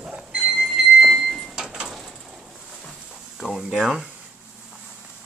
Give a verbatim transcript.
Going down.